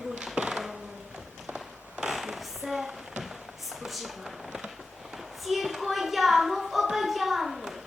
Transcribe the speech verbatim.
ручку помий. І все спочиває. Тільки я, мов окаянний,